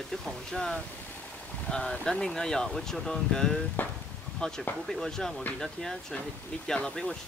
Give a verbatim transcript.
Tiếp phòng cho đa ninh ở giờ với cho đôi cái họ chỉ phụ biết ở giờ một vì nó thế rồi đi chờ là biết